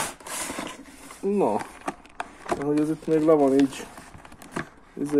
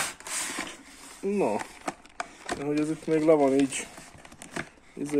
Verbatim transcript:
Na, hogy ez itt még le van így